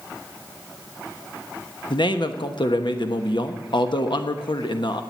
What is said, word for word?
The name of Comte Remy de Morbihan, although unrecorded in the